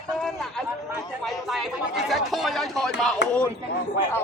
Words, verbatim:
Cái xe thôi anh thôi mà ồn.